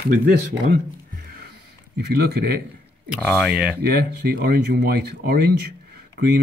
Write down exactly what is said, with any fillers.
with this one, if you look at it, it's, oh yeah, yeah, see, orange and white, orange, green